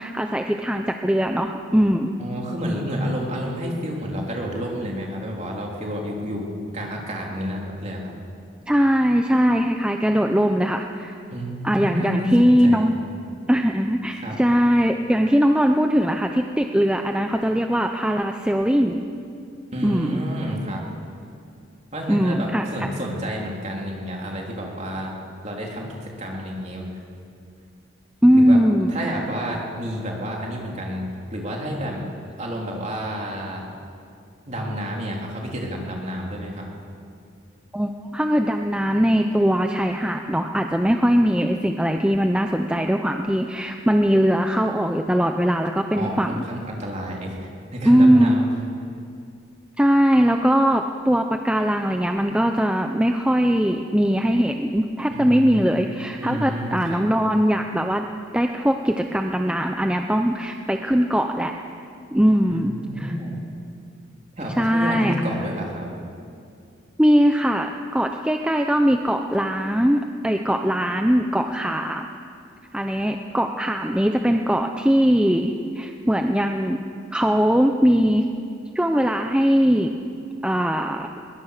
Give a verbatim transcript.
อาศัยทิศทางจากเรือเนาะอืมอ๋อคือเหมือนเหมือนอารมณ์อารมณ์ให้ฟีลเหมือนเรากระโดดร่มเลยไหมครับแบบว่าเราฟีลแบบอยู่อยู่กลางอากาศอย่างงี้นะเลยอะครับใช่ใช่คล้ายๆกระโดดร่มเลยค่ะอืมอ่าอย่างอย่างที่น่าสนใจน้อง ครับใช่อย่างที่น้องดอนพูดถึงแหละค่ะที่ติดเรืออันนั้นเขาจะเรียกว่า parasailing อือืมมครับเพราะฉะอืมนั้นก็แบบสนอ่ะอ่ะสนใจเหมือนกันอย่างเงี้ยอะไรที่แบบว่าเราได้ทำกิจกรรมอะไรอย่างงี้ อืหรือแบบมถ้าอยากว่ามีแบบว่าอันนี้เหมือนกันหรือว่าถ้าแบบอารมณ์แบบว่าดำน้ำเนี่ยครับเขามีกิจกรรมดำน้ำด้วยไหมครับอ๋อถ้าเกิดดำน้ำในตัวชายหาดเนาะอาจจะไม่ค่อยมีสิ่งอะไรที่มันน่าสนใจด้วยความที่มันมีเรือเข้าออกอยู่ตลอดเวลาแล้วก็เป็อ๋อนฝั่งค่อนข้างอันตรายในกาอืม รดำน้ใช่แล้วก็ตัวปะการังอะไรเงี้ยมันก็จะไม่ค่อยมีให้เห็นแทบำอืจะไม่มีมเลยถ้าอืเกิดมอ่าครับน้องดอนอยากแบบว่าได้พวกกิจกรรมดำน้ำอันเนี้ยต้องไปขึ้นเกาะแหละอืมอ๋อแถวพัใช่ทยานี่มีเกาะด้วยเหรอครับมีค่ะเกาะที่ใกล้ๆก็มีเกาะล้างเอ้ยเกาะล้านเกาะขามอันนี้เกาะขามนี้จะเป็นเกาะที่เหมือนยังเขามีช่วงเวลาให้อ่า